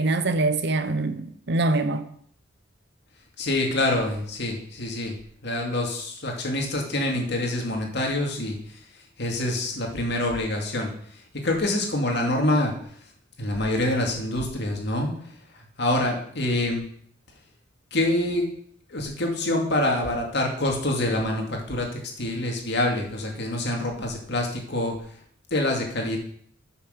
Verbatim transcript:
finanzas le decían, no, mi amor. Sí, claro, sí, sí, sí. La- Los accionistas tienen intereses monetarios y esa es la primera obligación. Y creo que esa es como la norma en la mayoría de las industrias, ¿no? Ahora, eh, ¿qué, o sea, ¿qué opción para abaratar costos de la manufactura textil es viable? O sea, que no sean ropas de plástico, telas de calidad